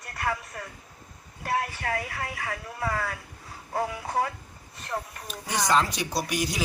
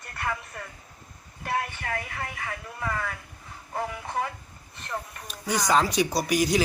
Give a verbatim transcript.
จะทำศึกได้ใช้ให้หนุมานองคตชมพูมีสามสิบกว่าปีที่